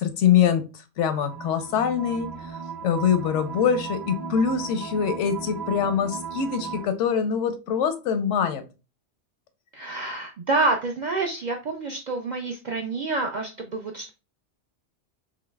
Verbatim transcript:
ассортимент прямо колоссальный, э, выбора больше, и плюс еще эти прямо скидочки, которые, ну вот просто манят. Да, ты знаешь, я помню, что в моей стране, а, чтобы вот ш